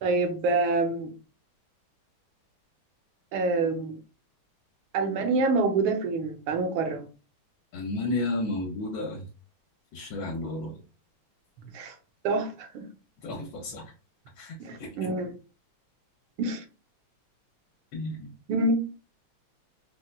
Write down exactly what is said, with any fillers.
طيب آم، آم، ألمانيا موجودة فين؟ في أنهي قارة؟ ألمانيا موجودة في الشارع اللي ورايا. تحفة. تحفة صح. مم. مم.